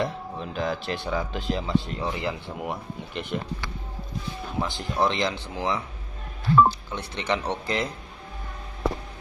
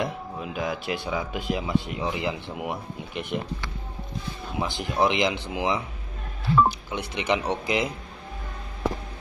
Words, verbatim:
Honda C seratus ya, masih Orion semua ini guys ya, masih Orion semua, kelistrikan oke.